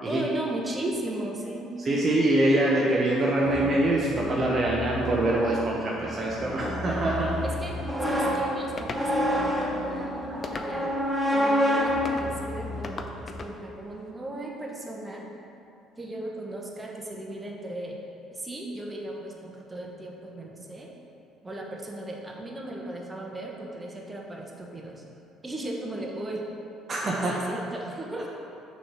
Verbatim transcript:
Uy, Y no, muchísimo, sí. sí, sí, y ella de que viendo Ranma y medio y sus papás la regañaban por ver Bob Esponja, pues, ¿sabes cómo? Es que, ¿sabes qué? Los papás tienen una manía tremenda de contradecir con Bob Esponja. Como no hay persona que yo no conozca que se divida entre sí, yo veía Bob Esponja todo el tiempo y me lo sé, o la persona de a mí no me lo dejaban ver porque decía que era para estúpidos. Y yo como de, uy, sí, es cierto.